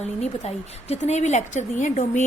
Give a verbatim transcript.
नहीं बताई। जितने भी लेक्चर दिए हैं डोमेन